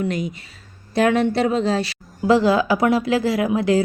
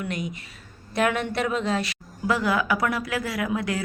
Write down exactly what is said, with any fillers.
नाही. त्यानंतर बघा बघा आपण आपल्या घरामध्ये